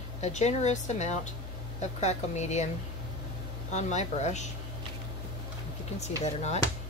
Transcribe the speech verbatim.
a generous amount of Crackle Medium on my brush, if you can see that or not.